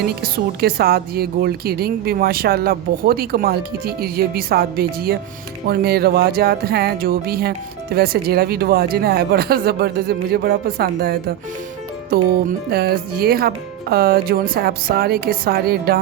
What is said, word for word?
यानी कि सूट के साथ ये गोल्ड की रिंग भी माशाल्लाह बहुत ही कमाल की थी, ये भी साथ भेजी है। और मेरे रवाजात हैं जो भी हैं, तो वैसे जेड़ा भी रवाज है बड़ा ज़बरदस्त, मुझे बड़ा पसंद आया था। तो ये हम जो है आप सारे के सारे डांस